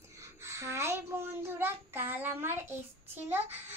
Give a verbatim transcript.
high বন্ধুরা, কাল আমার এসেছিল